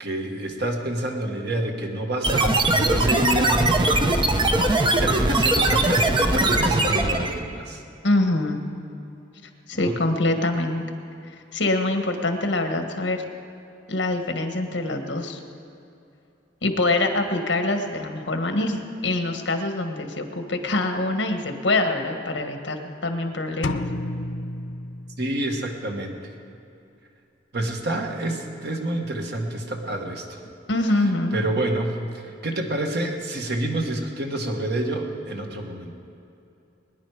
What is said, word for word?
que estás pensando en la idea de que no vas a hacer Ujú. Sí, completamente. Sí, es muy importante, la verdad, saber la diferencia entre las dos y poder aplicarlas de la mejor manera en los casos donde se ocupe cada una y se pueda, ¿verdad? Para evitar también problemas. Sí, exactamente. Pues está, es, es muy interesante, está padre esto. Ujú, ujú. Pero bueno, ¿qué te parece si seguimos discutiendo sobre ello en otro momento?